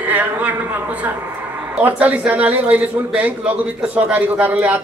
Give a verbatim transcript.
गर्नुभएको छ। अडचालीस जनाले अहिलेसम्म बैंक लघु वित्त सहकारीको कारणले